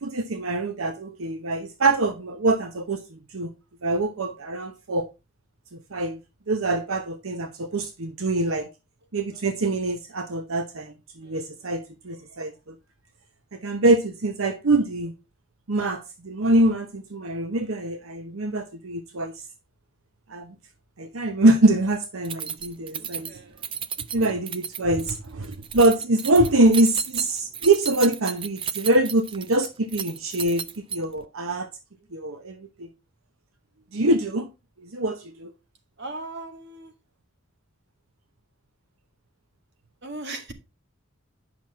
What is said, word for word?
put it in my room that okay, if I it's part of m- what I'm supposed to do. If I woke up around four to five, those are the part of things I'm supposed to be doing, like maybe twenty minutes out of that time to exercise, to do exercise. But I can bet you since I put the mat, the morning mat into my room, maybe I, I remember to do it twice. And I can't remember the last time I did the exercise. Maybe I did it twice. But it's one thing, it's, it's if somebody can do it, it's a very good thing. Just keep it in shape, keep your art, keep your everything. Do you do? Is it what you do? Um, uh,